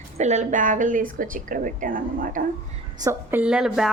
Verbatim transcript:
పిల్లల బ్యాగులు తీసుకొచ్చి ఇక్కడ పెట్టాను అన్నమాట. సో పిల్లల బ్యాగ్